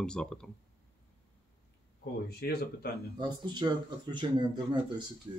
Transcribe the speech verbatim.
запитом. Колеги, ще є запитання? А в случае отключения интернета и сети